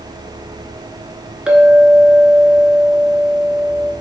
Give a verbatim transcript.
(no speech)